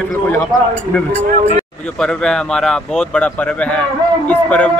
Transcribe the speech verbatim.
देखने को यहाँ पर मिल रही है। जो पर्व है हमारा बहुत बड़ा पर्व है। इस पर्व